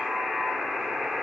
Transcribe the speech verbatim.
(no speech)